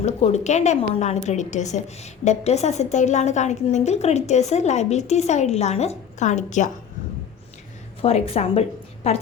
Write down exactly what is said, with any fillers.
നമ്മൾ കൊടുക്കേണ്ട എമൗണ്ട് ആണ് ക്രെഡിറ്റേഴ്സ്. ഡെപ്റ്റേഴ്സ് അസറ്റ് സൈഡിലാണ് കാണിക്കുന്നതെങ്കിൽ ക്രെഡിറ്റേഴ്സ് ലയബിലിറ്റി സൈഡിലാണ് കാണിക്കുക. For example